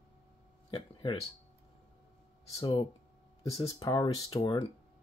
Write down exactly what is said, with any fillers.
Yep, here it is. So this is power restored.